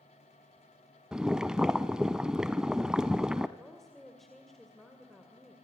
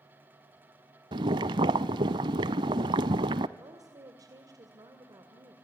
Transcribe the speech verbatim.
Boss may have changed his mind about me.